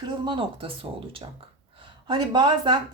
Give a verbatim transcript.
kırılma noktası olacak. Hani bazen